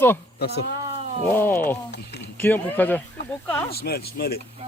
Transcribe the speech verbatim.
땄어. 땄어. 와, 기념품 가자. 이거 뭘까? Smell, smell it.